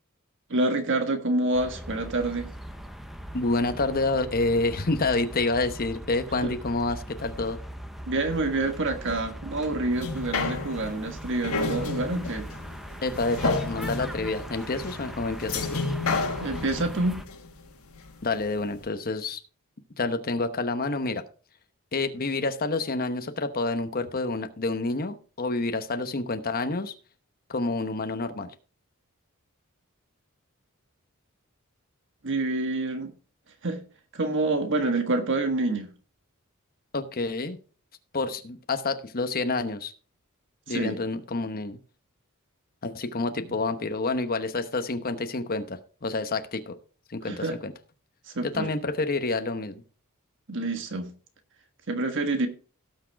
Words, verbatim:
Hola Ricardo, ¿cómo vas? Buena tarde. Buena tarde, Da- eh, David, te iba a decir, ve, Juandi, ¿cómo vas? ¿Qué tal todo? Bien, muy bien por acá, como aburridos con ganas de jugar unas trivias. ¿Vamos a jugar o qué? Epa, epa, manda la trivia. ¿Empiezas o o empiezas tú? Empieza tú. Dale, de bueno, entonces ya lo tengo acá a la mano. Mira, eh, ¿vivir hasta los cien años atrapado en un cuerpo de, una, de un niño o vivir hasta los cincuenta años como un humano normal? Vivir como, bueno, en el cuerpo de un niño. Ok, por c- hasta los cien años viviendo Sí, en- como un niño, así como tipo vampiro. Bueno, igual es hasta cincuenta y cincuenta, o sea, exactico, cincuenta cincuenta. Yo súper. también preferiría lo mismo. Listo. ¿Qué preferiría?